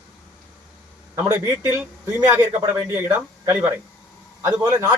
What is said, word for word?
நம்முடைய வீட்டில் தூய்மையாக இருக்கப்பட வேண்டிய இடம் கழிவறை. அதுபோல நாட்டில்